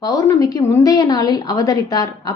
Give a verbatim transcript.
பௌர்ணமிக்கு முந்தைய நாளில் அவதரித்தார்